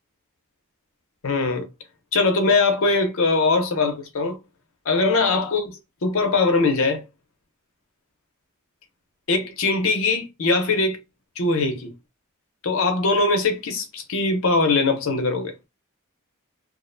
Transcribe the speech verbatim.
हम्म। चलो तो मैं आपको एक और सवाल पूछता हूँ। अगर ना आपको सुपर पावर मिल जाए, एक चींटी की या फिर एक चूहे की, तो आप दोनों में से किसकी पावर लेना पसंद करोगे?